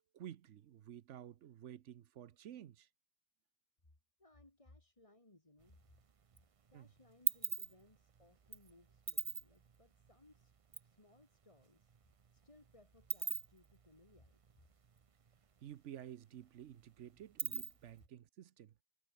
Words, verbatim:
quickly without waiting for change. Yeah, and cash lines, you know, Hmm. cash lines in events often move slowly, like, but some s- small stalls still prefer cash due to familiarity. U P I is deeply integrated with banking system.